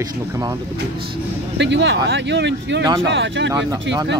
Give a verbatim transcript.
Command at the pits. But you are, I, you're in, you're no, in charge, not, aren't no, you, of the Chief Constable?